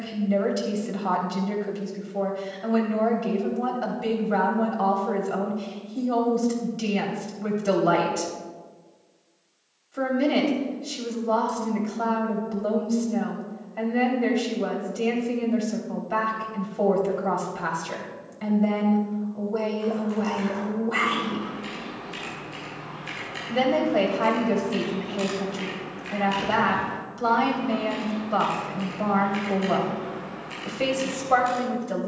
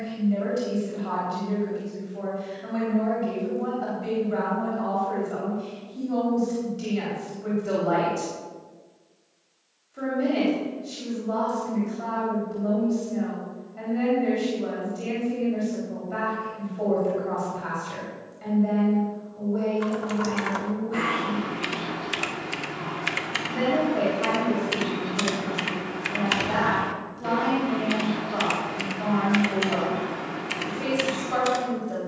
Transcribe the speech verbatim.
had never tasted hot ginger cookies before, and when Nora gave him one, a big round one all for his own, he almost danced with delight. For a minute she was lost in a cloud of blown snow, and then there she was, dancing in their circle, back and forth across the pasture. And then away, away, away. Then they played hide and go seek in the hill country, and after that, blind man, buck, and barn full well. Her face was sparkling with delight.